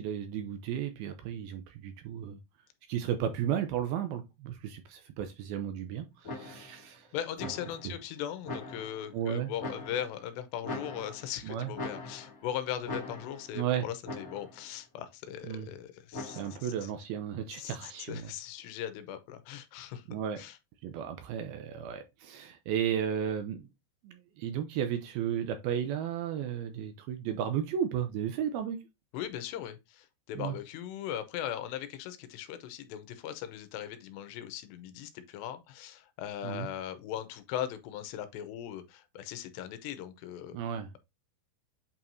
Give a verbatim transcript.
Il a dégoûté et puis après ils ont plus du tout, heu ce qui serait pas plus mal pour le vin pour le coup, parce que c'est ça fait pas spécialement du bien. Bah, on dit que c'est un antioxydant, donc heu, que Ouais. boire un verre un verre par jour, heu, ça c'est que du Ouais. bon verre. Boire un verre de vin par jour, c'est bon pour Ouais. la santé. Bon, voilà, c'est Mmh. C'est un peu le l'ancienne c'est génération, ouais. c'est sujet à débat, voilà. Ouais, je sais pas, après, heu, ouais et hem et donc il y avait de la paëlla, heu, des trucs, des barbecues ou pas? Vous avez fait des barbecues? Oui, bien sûr, oui. Des Ouais. barbecues, après, heu, on avait quelque chose qui était chouette aussi, donc des fois ça nous est arrivé d'y manger aussi le midi, c'était plus rare, Ouais. heu, ou en tout cas de commencer l'apéro, heu, bah, tu sais, c'était en été donc heu Ouais.